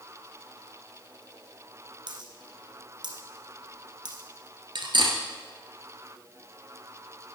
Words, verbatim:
(no speech)